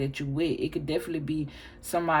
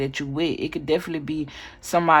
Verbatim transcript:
that you with. It could definitely be somebody